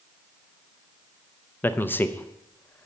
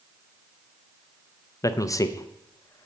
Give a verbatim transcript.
Let me see.